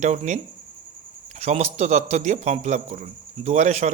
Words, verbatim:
Out নিন, সমস্ত তথ্য দিয়ে ফর্ম ফিল আপ করুন। দুয়ারে সরকার